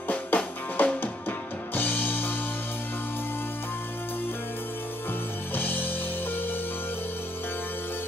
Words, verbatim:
(no speech)